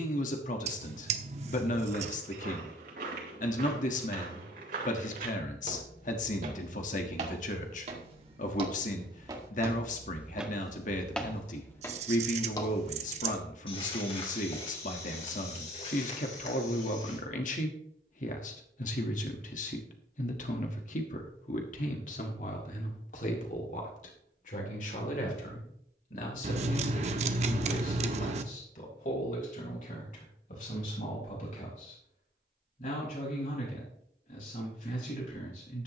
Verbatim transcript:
king was a Protestant, but no less the king. And not this man, but his parents, had sinned in forsaking the church, of which sin their offspring had now to bear the penalty, reaping the whirlwind sprung from the stormy seas by them sown. She is kept tolerably well under, ain't she? He asked, as he resumed his seat, in the tone of a keeper who had tamed some wild animal. Claypole walked, dragging Charlotte after him. Now suddenly he embraced at glance the whole external character of some small public house, now jogging on again, as some fancied appearance in